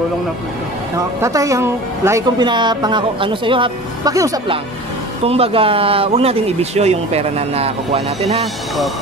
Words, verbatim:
Tulong na po ito. No, tatay, ang lagi kong pinapangako ano sa iyo ha, pakiusap lang. Kumbaga, huwag natin ibisyo yung pera na nakukuha natin ha.